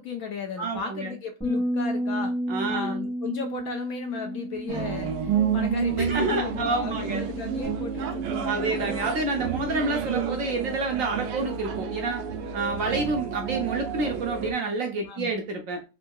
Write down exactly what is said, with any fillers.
முக்கியம் கிடையாது. அது ஆமாங்க. பார்க்கறதுக்கு எப்படி லுக்கா இருக்கா? ஆ. ஆ கொஞ்சம் போட்டாலுமே நம்ம அப்படியே பெரிய பணக்காரி மாரி தெரிவோமா? ஆமாங்க. அப்படிங்கிறதுக்காகவே போட்டா அதேதாங்க. அதுவும் அந்த மோதிரம்லாம் சொல்லும்போது என்னதெல்லாம் வந்து அரை பவுனுக்கு இருக்கும். ஏன்னா, அ வளைவு அப்படியே மொழுக்குன்னு இருக்கணும் அப்படின்னா நல்லா கெட்டியா எடுத்திருப்பேன்.